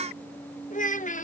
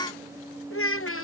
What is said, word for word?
Mama.